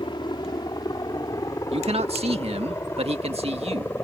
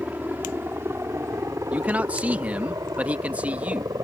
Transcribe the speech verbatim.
You cannot see him, but he can see you.